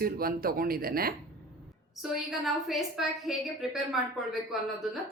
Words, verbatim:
ಒಂದು ತೊಗೊಂಡಿದ್ದೇನೆ. ಸೊ ಈಗ ನಾವು ಫೇಸ್ ಪ್ಯಾಕ್ ಹೇಗೆ ಪ್ರಿಪೇರ್ ಮಾಡ್ಕೊಳ್ಬೇಕು ಅನ್ನೋದನ್ನ